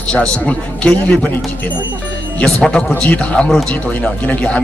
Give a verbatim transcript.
School केहीले पनि जितेन। यसपटकको जित हाम्रो जित होइन, किनकि हामी